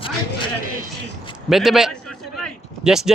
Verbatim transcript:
Vete, ve. Yes,